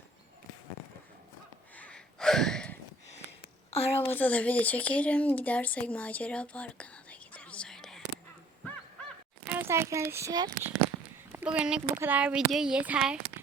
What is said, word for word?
Arabada da video çekerim. Gidersek macera parkına da gideriz öyle. Evet arkadaşlar. Bugünlük bu kadar, video yeter.